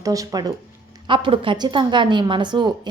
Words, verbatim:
సంతోషపడు. అప్పుడు ఖచ్చితంగా నీ మనసు